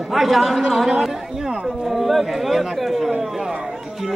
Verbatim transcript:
Ai, jangan dengar.